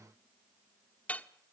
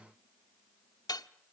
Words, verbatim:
(no speech)